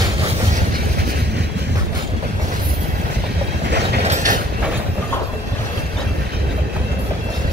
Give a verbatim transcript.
(no speech)